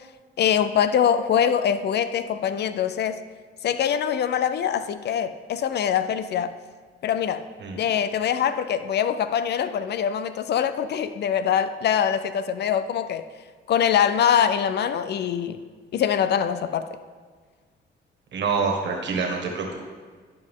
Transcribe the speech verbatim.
eh, un patio, juego, eh, juguetes, compañía. Entonces, sé que ella nos vivió mala vida, así que eso me da felicidad. Pero mira, Mm. te, te voy a dejar porque voy a buscar pañuelos, ponerme a llorar un momento sola porque de verdad la, la situación me dejó como que con el alma en la mano y, y se me nota nada más aparte. No, tranquila, no te preocupes.